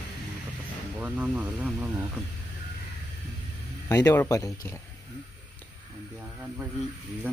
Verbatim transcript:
സംഭവം എന്നാന്ന് അതല്ലേ നമ്മൾ നോക്കണം. അതിൻ്റെ കുഴപ്പമില്ല, വയ്ക്കില്ല. വണ്ടി ആകാൻ വഴി